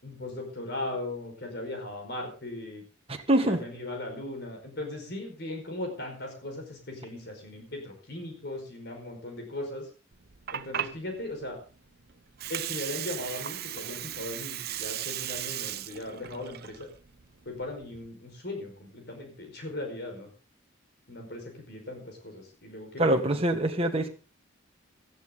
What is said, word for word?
un postdoctorado, que haya viajado a Marte, que hayan ido a la Luna. Entonces sí, piden como tantas cosas, especialización en petroquímicos y un montón de cosas. Entonces fíjate, o sea, el que me habían llamado a mí, que se habían fijado en mí, ya hace un año en el haber dejado la empresa, fue para mí un, un sueño completamente hecho realidad, ¿no? Una empresa que pide tantas cosas. Y luego que Claro, pero eso, ya- eso ya te dice